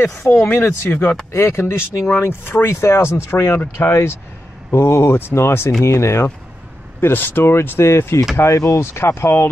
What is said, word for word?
Four minutes, you've got air conditioning running, three thousand three hundred Ks. Oh, it's nice in here now. Bit of storage there, a few cables, cup holders.